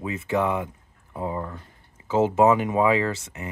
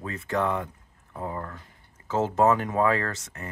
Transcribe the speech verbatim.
we've got our gold bonding wires and